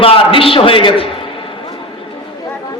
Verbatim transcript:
বা দৃশ্য হয়ে গেছে।